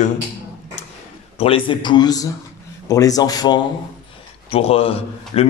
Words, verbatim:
pour les épouses, pour les enfants, pour euh, le